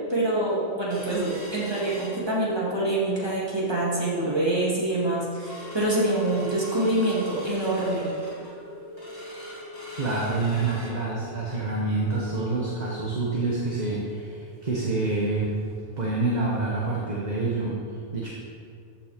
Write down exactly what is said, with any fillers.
Pero bueno, pues entraría como que también la polémica de qué tan seguro es y demás, pero sería un descubrimiento enorme. Claro, mira, las, las herramientas, todos los casos útiles que se, que se pueden elaborar a partir de ello. De hecho,